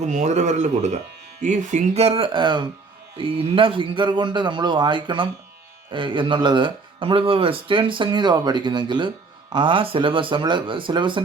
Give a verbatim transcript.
മോതിരവിരൽ കൊടുക്കുക. ഈ ഫിംഗർ ഇന്ന ഫിംഗർ കൊണ്ട് നമ്മൾ വായിക്കണം എന്നുള്ളത്, നമ്മളിപ്പോൾ വെസ്റ്റേൺ സംഗീതമാണ് പഠിക്കുന്നെങ്കിൽ ആ സിലബസ്, നമ്മളെ സിലബസിൻ്റെ